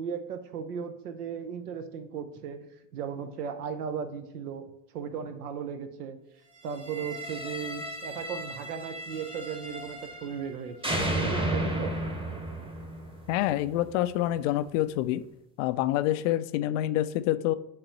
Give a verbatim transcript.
দুই একটা ছবি হচ্ছে যে ইন্টারেস্টিং করছে, যেমন হচ্ছে আয়নাবাজি ছিল, ছবিটা অনেক ভালো লেগেছে। তারপরে হচ্ছে যে অ্যাটাক অন ঢাকা না কি একটা জানি এরকম একটা ছবি বের হয়েছে, দেখেছেন তো? হ্যাঁ, এগুলো তো আসলে অনেক জনপ্রিয় ছবি। আহ, বাংলাদেশের সিনেমা ইন্ডাস্ট্রিতে তো